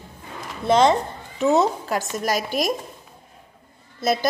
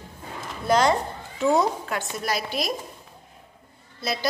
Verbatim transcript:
Learn to cursive writing. Letter